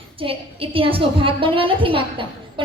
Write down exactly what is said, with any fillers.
જે ઇતિહાસનો ભાગ બનવા નથી માંગતા.